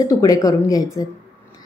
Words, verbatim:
तुकडे करून घ्यायचे.